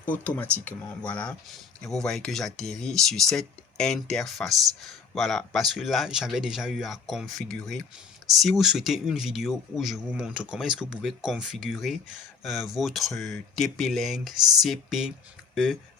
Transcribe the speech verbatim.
automatiquement. Voilà. Et vous voyez que j'atterris sur cette interface. Voilà, parce que là, j'avais déjà eu à configurer. Si vous souhaitez une vidéo où je vous montre comment est-ce que vous pouvez configurer euh, votre T P-Link C P E